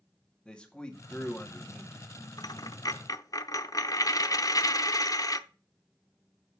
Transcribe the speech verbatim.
They squeak through underneath.